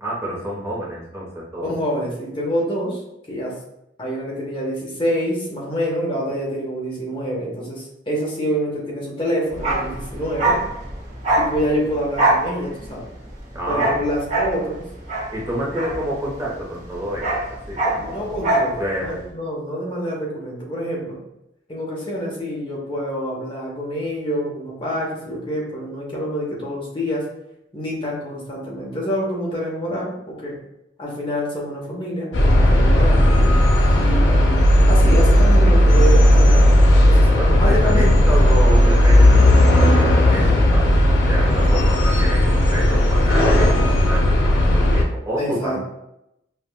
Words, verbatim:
Ah, pero son jóvenes, entonces, Son todos. jóvenes. Y tengo dos que ya, s- hay una que tiene ya dieciséis más o menos, y la otra ya tiene como diecinueve. Entonces, esa sí obviamente tiene su teléfono con diecinueve y pues ya yo puedo hablar con ella, tú sabes. Ah, Pero las otras, y tú mantienes como contacto con todo ellos, así no como con todas, de, no, no, no de manera recurrente. Por ejemplo, en ocasiones sí yo puedo hablar con ellos, con mi papá, qué sé yo qué, pero no hay que hablar de que todos los días, ni tan constantemente. Eso es algo que me gustaría mejorar, porque al final somos una familia, una familia, y así, básicamente lo que podría mejorar en ese bueno, sentido. hay también todo depende de los padres también, ¿no? De alguna forma también, pero para ellos, para su tiempo. O tú Exacto. también.